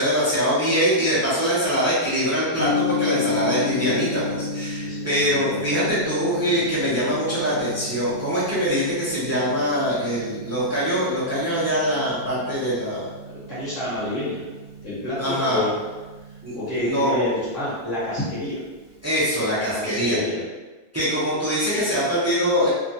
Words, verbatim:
demasiado bien y de paso la ensalada equilibra el plato porque la ensalada es livianita, pues. Pero fíjate tú eh, que me llama mucho la atención. ¿Cómo es que me dijiste que se llama eh, los callos, los callos allá en la parte de la... Callos a madrileña, el plato. Ajá. O que, no. Ah, la casquería. Eso, la casquería. Que como tú dices que se ha perdido